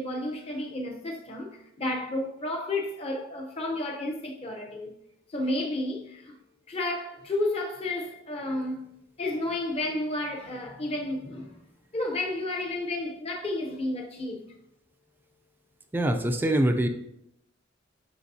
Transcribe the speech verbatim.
evolutionary in a system that pro- profits uh, uh, from your insecurity. So maybe tra- true success um, is knowing when you are uh, even you know when you are even when nothing is being achieved. Yeah, sustainability